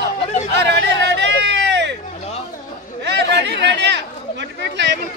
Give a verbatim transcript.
ready ready ready ready